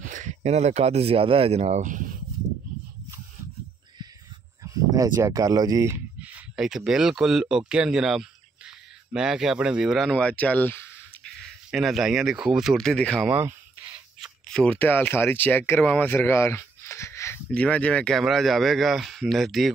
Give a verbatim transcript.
इन्हां दा कद ज़्यादा है जनाब। मैं चेक कर लो जी, इत्थे बिल्कुल ओके हैं जनाब। मैं क्या अपने व्यूअरां नूं अज चल इन्हां दाइयां दी खूबसूरती दिखावां, सूरत हाल सारी चेक करवावां सरकार। जिवें जिवें कैमरा जाएगा नज़दीक